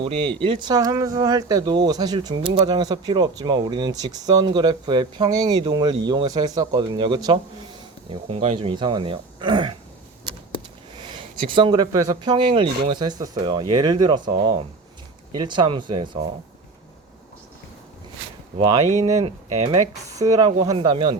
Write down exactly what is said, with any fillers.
우리 일 차 함수할 때도 사실 중등 과정에서 필요 없지만 우리는 직선 그래프의 평행 이동을 이용해서 했었거든요. 그쵸? 공간이 좀 이상하네요. 직선 그래프에서 평행을 이동해서 했었어요. 예를 들어서 일 차 함수에서 y는 엠엑스라고 한다면